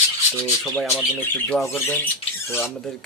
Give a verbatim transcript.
তো সবাই আমার জন্য একটু দোয়া করবেন। তো আমাদের